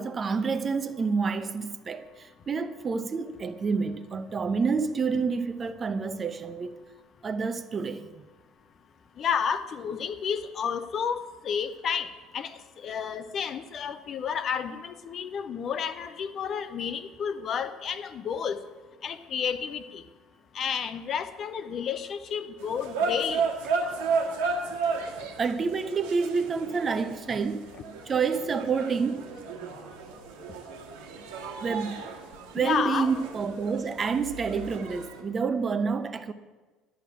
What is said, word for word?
So compressions invites respect without forcing agreement or dominance during difficult conversation with others today. Yeah, choosing peace also save time, and uh, since uh, fewer arguments means more energy for a meaningful work and goals and creativity, and rest and relationship grow daily. Ultimately, peace becomes a lifestyle choice supporting well- Yeah, well-being, purpose, and steady progress without burnout.